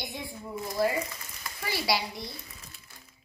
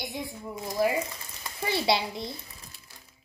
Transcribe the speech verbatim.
is this ruler. Pretty bendy.